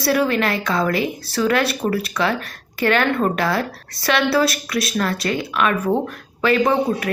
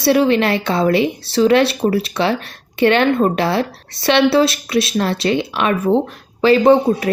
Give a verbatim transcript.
ಹೆಸರು ವಿನಯ್ ಕಾವಳೆ, ಸೂರಜ್ ಕುಡುಚ್ಕರ್, ಕಿರಣ್ ಹುಡ್ಡಾರ್, ಸಂತೋಷ್ ಕೃಷ್ಣಾಚೆ, ಆಡ್ವು, ವೈಭವ್ ಕುಟ್ರೆ.